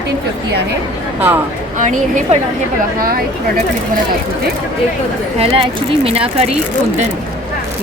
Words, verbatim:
तीन फिफ्टी आहे. हां आणि हे पण हे बघा, हा एक प्रॉडक्ट मी तुम्हाला दाखवते. ह्याला ॲक्च्युली मीनाकारी कुंदन